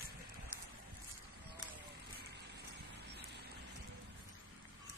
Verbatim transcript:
(no speech)